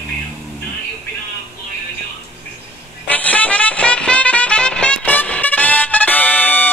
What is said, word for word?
(no speech)